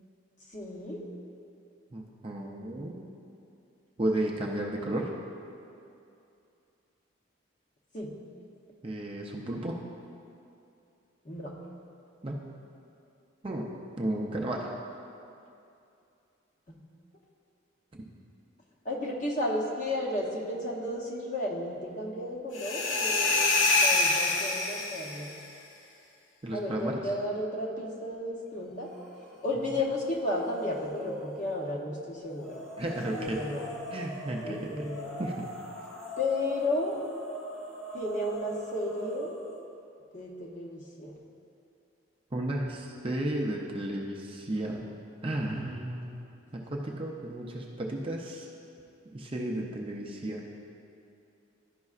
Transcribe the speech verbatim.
Sí. Oh, ¿puede cambiar de color? Sí. Eh, ¿es un pulpo? No. No. Hmm, un carnaval. Ay, pero que sabes que allá estoy pensando si realmente cambia de color o está tratando de hacerlo. ¿Y A los ver, te voy calamares? a dar otra pista de segunda. Olvidemos que pueda cambiar de color porque ahora no estoy segura. Ok, Pero, ok, ok. eh, pero tiene una serie de televisión. Una serie de televisión. Ah, acuático con muchas patitas y serie de televisión.